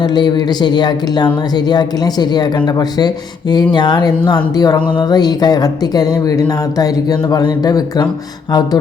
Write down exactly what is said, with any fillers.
അല്ലേ ഈ വീട് ശരിയാക്കില്ല എന്ന്. ശരിയാക്കില്ല ശരിയാക്കണ്ട, പക്ഷേ ഈ ഞാൻ എന്നും അന്തി ഉറങ്ങുന്നത് ഈ കത്തിക്കരിഞ്ഞ വീടിനകത്തായിരിക്കും എന്ന് പറഞ്ഞിട്ട് വിക്രം അകത്തോട്ട്